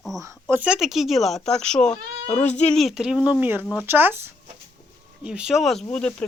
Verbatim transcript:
О, оце такі діла. Так що розділіть рівномірно час і все у вас буде прекрасно.